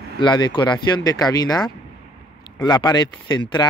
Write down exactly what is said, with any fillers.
la decoración de cabina, la pared central